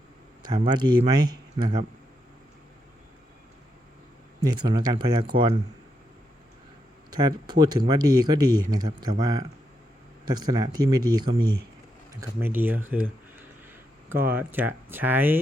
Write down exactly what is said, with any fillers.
ถามว่าดีไหมนะครับในส่วนของการพยากรณ์ถ้าพูดถึงว่าดีก็ดีนะครับแต่ว่าลักษณะที่ไม่ดีก็มีนะครับไม่ดีก็คือก็จะใช้